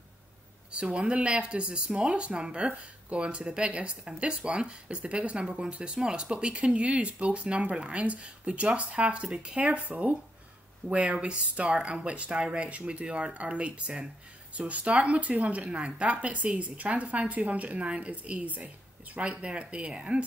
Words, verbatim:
So on the left is the smallest number going to the biggest, and this one is the biggest number going to the smallest. But we can use both number lines. We just have to be careful where we start and which direction we do our, our leaps in. So we're starting with two hundred and nine. That bit's easy. Trying to find two hundred and nine is easy. It's right there at the end.